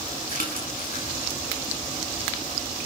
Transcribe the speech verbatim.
(no speech)